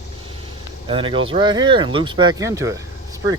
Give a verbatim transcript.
and then it goes right here and loops back into it. It's pretty